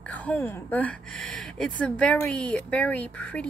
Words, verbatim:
comb. It's a very very pretty